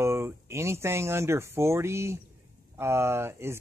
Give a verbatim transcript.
So anything under forty uh, is